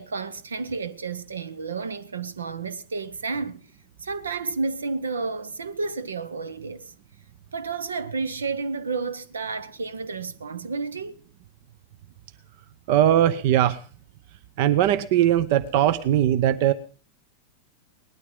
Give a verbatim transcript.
constantly adjusting, learning from small mistakes, and sometimes missing the simplicity of early days, but also appreciating the growth that came with the responsibility. Uh, yeah. And one experience that taught me that uh,